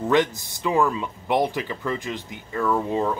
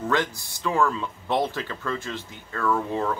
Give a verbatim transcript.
Red Storm Baltic approaches the Air War